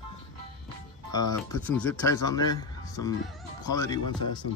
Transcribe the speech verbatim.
Uh, put some zip ties on there, some quality ones that have some